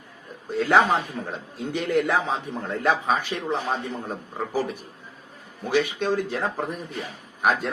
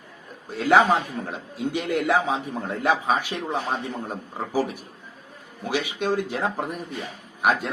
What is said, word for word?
എല്ലാ മാധ്യമങ്ങളും, ഇന്ത്യയിലെ എല്ലാ മാധ്യമങ്ങളും, എല്ലാ ഭാഷയിലുള്ള മാധ്യമങ്ങളും റിപ്പോർട്ട് ചെയ്യും. മുകേഷ് ഒക്കെ ഒരു ജനപ്രതിനിധിയാണ്. ആ ജന